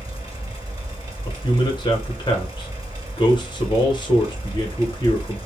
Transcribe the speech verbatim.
A few minutes after taps, ghosts of all sorts began to appear from